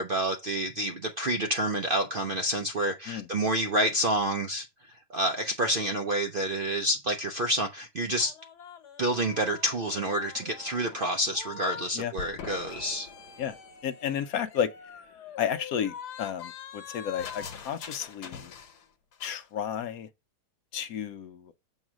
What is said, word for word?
about the the the predetermined outcome in a sense where Mm, the more you write songs, uh, expressing in a way that it is like your first song, you're just building better tools in order to get through the process regardless of yeah, where it goes. yeah, and and in fact, like, I actually, um, would say that I I consciously try to